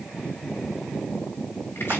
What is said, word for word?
(no speech)